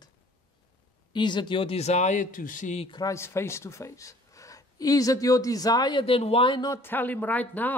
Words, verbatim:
Is it your desire to see Christ face to face? Is it your desire? Then why not tell him right now?